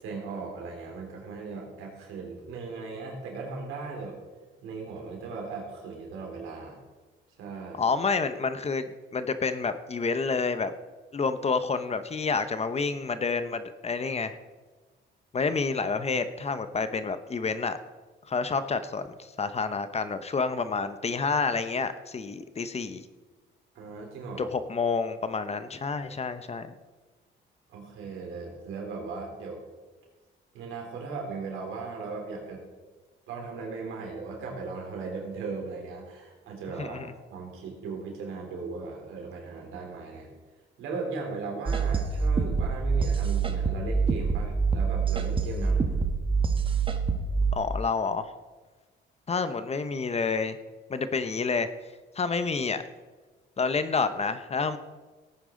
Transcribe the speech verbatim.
เซ็งออกอะไรเงี้ยมันก็ทำให้แบบแอบเขินนิดนึงอะไรเงี้ยแต่ก็ทำได้แต่ในหัวมันจะแบบแอบเขินอยู่ตลอดเวลาใช่อ๋อไม่มันมันคือมันจะเป็นแบบอีเวนต์เลยแบบรวมตัวคนแบบที่อยากจะมาวิ่งมาเดินมาไอ้นี่ไงมันจะมีหลายประเภทถ้าหมดไปเป็นแบบอีเวนต์อ่ะเขาชอบจัดสวนสาธารณะกันแบบช่วงประมาณตีห้าอะไรเงี้ยสี่ตีสี่อ่าจริงเหรอจบหกโมงประมาณนั้นใช่ใช่ใช่โอเคเลยแล้วแบบว่าเดี๋ยวในอนาคตถ้าแบบมีเวลาว่างแล้วแบบอยากจะลองทำอะไรใหม่ๆหรือว่ากลับไปลองทำอะไรเดิมๆอะไรเงี้ยอาจจะแบบว่าลองคิดดูพิจารณาดูว่าเออเราไปทางนั้นได้ไหมเนี่ยแล้วแบบอย่างเวลาว่างอะถ้าเราอยู่บ้านไม่มีอะไรทำจริงๆอะเราเล่นเกมป่ะแล้วแบบเราเล่นเกมแนวไหนอ๋อเราเหรอถ้าสมมติไม่มีเลยมันจะเป็นอย่างนี้เลยถ้าไม่มีอ่ะเราเล่นดอทนะถ้า